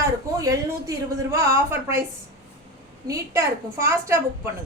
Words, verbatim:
இருக்கும். எழுநூற்றி இருபது ரூபா ஆஃபர் ப்ரைஸ். நீட்டாக இருக்கும். ஃபாஸ்ட்டாக புக் பண்ணுங்க.